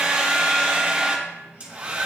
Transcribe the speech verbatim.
(no speech)